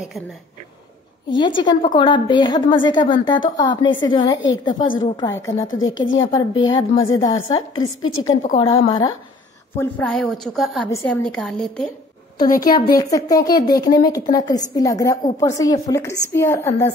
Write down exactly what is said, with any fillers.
करना है। ये चिकन पकौड़ा बेहद मजे का बनता है, तो आपने इसे जो है ना एक दफा जरूर ट्राई करना। तो देखिए जी यहाँ पर बेहद मजेदार सा क्रिस्पी चिकन पकौड़ा हमारा फुल फ्राई हो चुका। अब इसे हम निकाल लेते हैं। तो देखिए आप देख सकते हैं कि देखने में कितना क्रिस्पी लग रहा है, ऊपर से ये फुल क्रिस्पी और अंदर